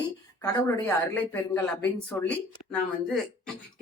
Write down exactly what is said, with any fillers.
கடவுளுடைய அருளை பெறுங்கள் அப்படின்னு சொல்லி நான் வந்து